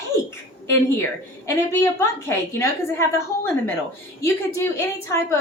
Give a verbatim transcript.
cake in here, and it'd be a bundt cake, you know, because it have the hole in the middle. You could do any type of